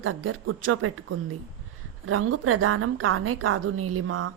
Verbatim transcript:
దగ్గర కూర్చోపెట్టుకుంది. రంగు ప్రధానం కానే కాదు నీలిమ.